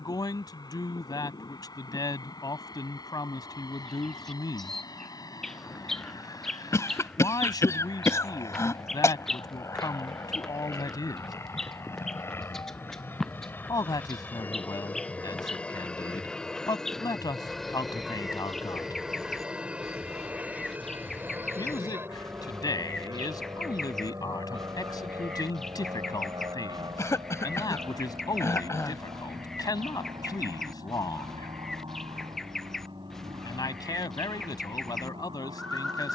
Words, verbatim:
going to do that which the dead often promised he would do for me. Why should we fear that which will come to all that is? All that is very well, answered Candide, but let us cultivate our garden. Music today is only the art of executing difficult things, and that which is only difficult cannot please long. And I care very little whether others think as